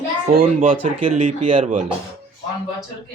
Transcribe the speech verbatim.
কোন বছরকে লিপ ইয়ার বলে? কোন বছরকে